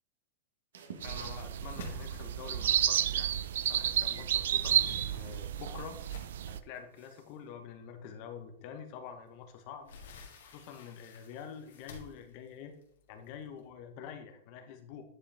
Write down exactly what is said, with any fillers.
انا اتمنى ان نكسب الدوري وما نخسرش يعني. صراحه كان ماتش خصوصا بكره هتلعب الكلاسيكو اللي هو بين المركز الاول والثاني، طبعا هيبقى ماتش صعب خصوصا ان الريال جاي جاي ايه يعني جاي مريح مريح اسبوع.